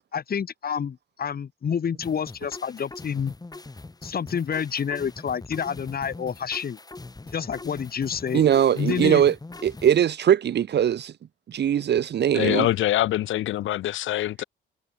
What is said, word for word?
I think um, I'm moving towards just adopting something very generic, like either Adonai or Hashim, just like what did you say? You know, you Didn't know, it, it it is tricky because Jesus' Hey, name. O J, I've been thinking about the same thing.